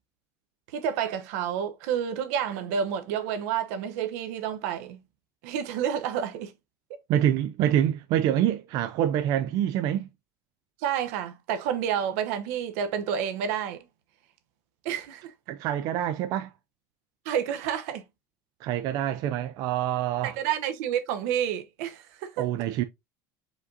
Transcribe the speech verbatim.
พี่จะไปกับเขาคือทุกอย่างเหมือนเดิมหมดยกเว้นว่าจะไม่ใช่พี่ที่ต้องไปพี่จะเลือกอะไรไม่ถึงไม่ถึงไม่ถึงอย่างนี้หาคนไปแทนพี่ใช่ไหมใช่ค่ะแต่คนเดียวไปแทนพี่จะเป็นตัวเองไม่ได้ ใครก็ได้ใช่ปะใครก็ได้ใครก็ได้ใช่ไหมเออใครก็ได้ในชีวิตของพี่ โอ้ในชีวิต